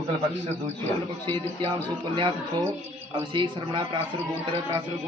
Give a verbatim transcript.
शुक्ल पक्ष द्वितीयांश उपन्यास अवशेष श्रवणा प्रासुर गोत्र प्रासुर